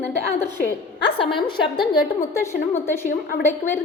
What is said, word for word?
എന്നിട്ട് ആദർശ്. ആ സമയം ശബ്ദം കേട്ട് മുത്തശ്ശനും മുത്തശ്ശിയും അവിടേക്ക് വരുന്നു.